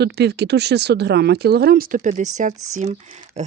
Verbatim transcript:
Тут півки, тут шістсот грам, а кілограм сто п'ятдесят сім